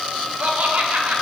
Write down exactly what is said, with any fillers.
(no speech)